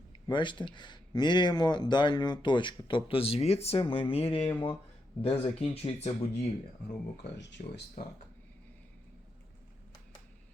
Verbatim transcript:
Бачите? Міряємо дальню точку. Тобто звідси ми міряємо, де закінчується будівля, грубо кажучи, ось так.